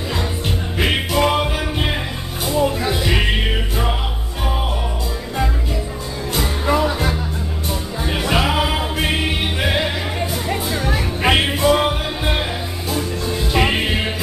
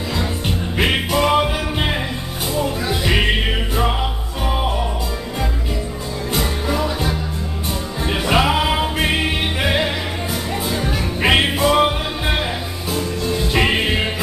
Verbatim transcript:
Before the next teardrop falls, yes, I'll be there. Before